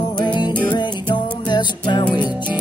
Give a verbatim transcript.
Ain't you ready? Don't mess around with you.